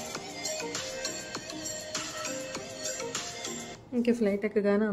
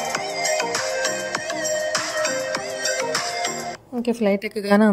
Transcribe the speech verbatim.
ఇంక ఫ్లైట్ ఎక్కగానే